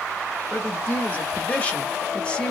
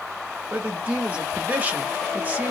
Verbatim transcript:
Where the demons of perdition, it seems